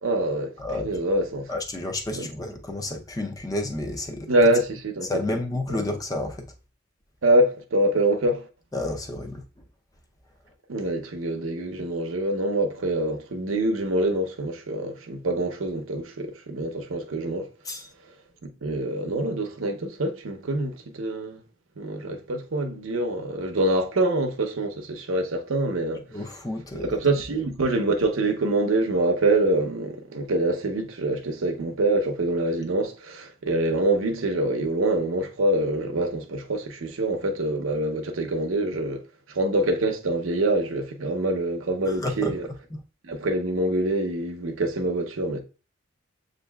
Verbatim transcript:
Oh, ouais, Ah, punaise, ouais, ça ah, je te jure, je sais pas si tu vois comment ça pue une punaise, mais c'est, en fait, Ouais, ça si, si, ça a le t'inquiète. même goût que l'odeur que ça, en fait. Ah ouais, tu t'en rappelles encore? Ah non, c'est horrible. Ouais, des trucs de dégueu que j'ai mangé, ouais, non, après, euh, un truc dégueu que j'ai mangé, non, parce que moi je suis, euh, je n'aime pas grand-chose, donc t'avoue, je fais, je fais bien attention à ce que je mange. Mais euh, non, là, d'autres anecdotes, c'est vrai que tu me colles une petite. euh, moi, j'arrive pas trop à te dire. euh, je dois en avoir plein, hein, de toute façon, ça c'est sûr et certain, mais. euh, Au foot, euh, Comme ça, si, une fois j'ai une voiture télécommandée, je me rappelle, euh, donc elle est assez vite, j'ai acheté ça avec mon père, je suis rentré dans la résidence, et elle est vraiment vite, c'est genre, et au loin, à un moment, je crois, euh, je, ouais, non, c'est pas je crois, c'est que je suis sûr, en fait, euh, bah, la voiture télécommandée, je, je rentre dans quelqu'un, c'était un vieillard, et je lui ai fait grave mal, euh, grave mal au pied, et, euh, et après il est venu m'engueuler, et il voulait casser ma voiture, mais